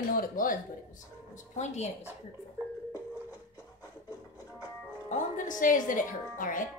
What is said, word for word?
I don't know what it was, but it was, it was pointy and it was hurtful. All I'm gonna say is that it hurt, alright?